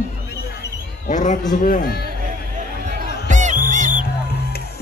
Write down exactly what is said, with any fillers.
orang semua.